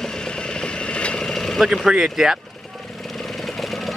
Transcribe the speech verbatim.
Looking pretty adept.